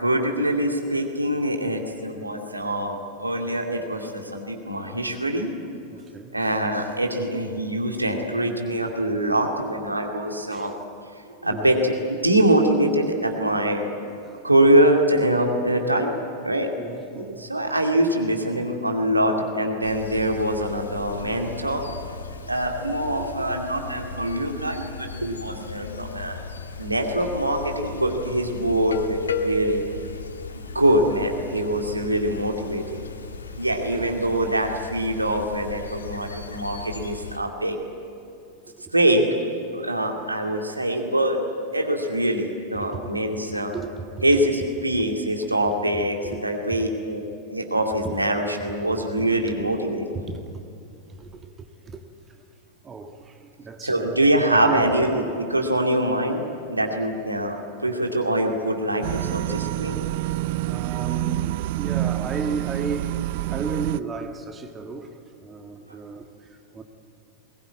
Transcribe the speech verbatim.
Particularly speaking, it was uh, earlier it was Sandeep Maheshwari, Okay. and it he used and encouraged me a lot when I was uh, a bit demotivated at my career at the time, right? So I, I used to listen to him a lot, and then there was another mentor, uh, more of uh, not like computer guy, but he was uh, network marketing, but his work was really good, and he was really motivated. Yeah, even though that field of network marketing is a big field, um, I would say, but that was really uh, his, uh, his speech, his topics, the way of his narration was really motivating. Oh, that's so. Do you have any because on your mind that you uh, prefer to or you would like to um, yeah, I I I really like Shashi Tharoor. Uh, the,